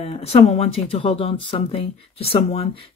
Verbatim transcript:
uh, someone wanting to hold on to something, to someone,